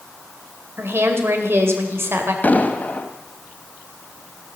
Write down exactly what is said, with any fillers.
Her hands were in his when he sat by her.